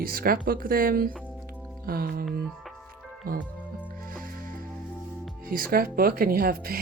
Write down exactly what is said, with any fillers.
scrapbook them. Um, well, if you scrapbook and you have